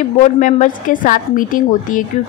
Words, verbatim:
board members के साथ meeting होती है, क्योंकि